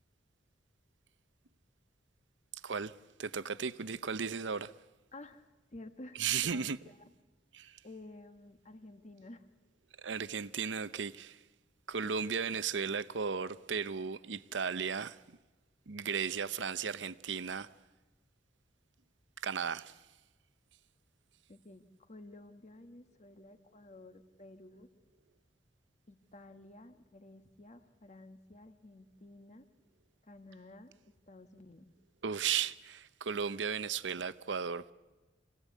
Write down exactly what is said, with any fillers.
¿Cuál? Te toca a ti. Di- ¿Cuál dices ahora? Ah, cierto. Em, Argentina. Argentina, ok. Colombia, Venezuela, Ecuador, Perú, Italia, Grecia, Francia, Argentina, Canadá. Ok, Colombia, Venezuela, Ecuador, Perú, Italia, Grecia, Francia, Argentina, Canadá, Estados Unidos. Uf, Colombia, Venezuela, Ecuador,